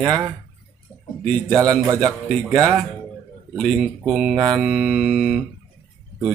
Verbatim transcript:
di Jalan Bajak tiga, lingkungan